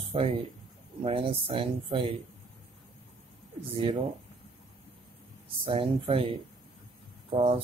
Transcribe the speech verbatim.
phi minus sin phi zero, sin phi cos